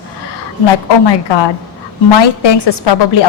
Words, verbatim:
I'm like, oh my God, my thanks is probably